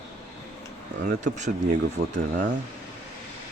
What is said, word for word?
Ale to przedniego fotela.